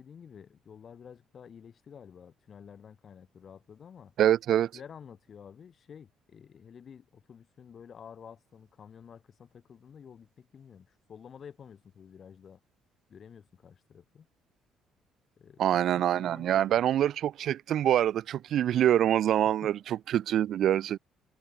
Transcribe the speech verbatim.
Dediğin gibi yollar birazcık daha iyileşti galiba. Tünellerden kaynaklı rahatladı ama Evet evet. bizimkiler anlatıyor abi. Şey e, hele bir otobüsün böyle ağır vasıtanın kamyonun arkasına takıldığında yol bitmek bilmiyormuş. Sollamada yapamıyorsun tabii virajda. Göremiyorsun karşı tarafı. E, Aynen aynen. Yani ben onları çok çektim bu arada. Çok iyi biliyorum o zamanları. Çok kötüydü gerçekten.